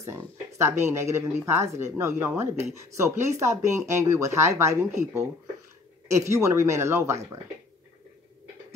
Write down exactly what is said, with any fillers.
Stop being negative and be positive. No, you don't want to be. So please stop being angry with high-vibing people if you want to remain a low viber.